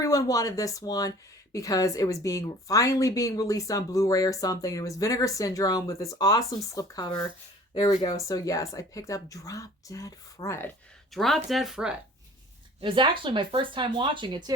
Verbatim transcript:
Everyone wanted this one because it was being finally being released on Blu-ray or something. It was Vinegar Syndrome with this awesome slipcover. There we go. So yes, I picked up Drop Dead Fred. Drop Dead Fred. It was actually my first time watching it too.